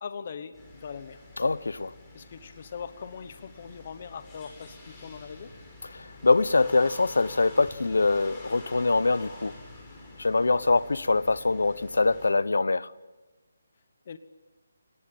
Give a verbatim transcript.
avant d'aller vers la mer. Oh, ok, je vois. Est-ce que tu veux savoir comment ils font pour vivre en mer après avoir passé du temps dans la rivière? Bah oui, c'est intéressant, ça, je ne savais pas qu'ils euh, retournaient en mer du coup. J'aimerais bien en savoir plus sur la façon dont ils s'adaptent à la vie en mer. Eh